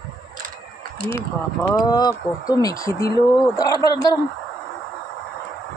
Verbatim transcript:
বাবা কত মেখে দিল, দাঁড়া দাঁড়া দাঁড়া।